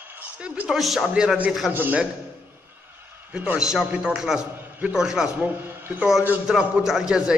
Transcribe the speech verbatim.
بطوع الشعب اللي راه اللي دخل فماك، بطوع الشعب، بطوع الكلاس، بطوع الكلاسمون، بطوع الدرابو تاع الجزائر.